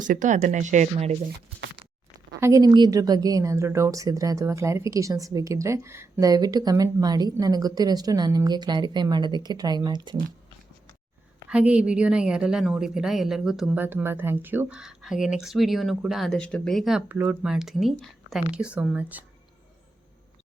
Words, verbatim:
ಸಿಕ್ತು ಅದನ್ನು ಶೇರ್ ಮಾಡಿದ್ದೀನಿ. ಹಾಗೆ ನಿಮಗೆ ಇದ್ರ ಬಗ್ಗೆ ಏನಾದರೂ ಡೌಟ್ಸ್ ಇದ್ದರೆ ಅಥವಾ ಕ್ಲಾರಿಫಿಕೇಷನ್ಸ್ ಬೇಕಿದ್ದರೆ ದಯವಿಟ್ಟು ಕಮೆಂಟ್ ಮಾಡಿ, ನನಗೆ ಗೊತ್ತಿರೋಷ್ಟು ನಾನು ನಿಮಗೆ ಕ್ಲಾರಿಫೈ ಮಾಡೋದಕ್ಕೆ ಟ್ರೈ ಮಾಡ್ತೀನಿ. ಹಾಗೆ ಈ ವಿಡಿಯೋನ ಯಾರೆಲ್ಲ ನೋಡಿದ್ದೀರಾ ಎಲ್ಲರಿಗೂ ತುಂಬ ತುಂಬ ಥ್ಯಾಂಕ್ ಯು. ಹಾಗೆ ನೆಕ್ಸ್ಟ್ ವಿಡಿಯೋನೂ ಕೂಡ ಆದಷ್ಟು ಬೇಗ ಅಪ್ಲೋಡ್ ಮಾಡ್ತೀನಿ. Thank you so much.